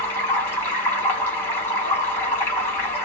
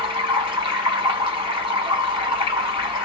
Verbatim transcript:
(no speech)